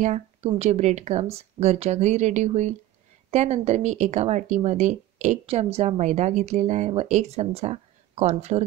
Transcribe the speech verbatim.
या तुमचे bread crumbs घरच्या घरी रेडी होईल। त्यानंतर मी एका वाटीमध्ये एक चमचा मैदा घेतलेला आहे व एक चमचा कॉर्नफ्लोअर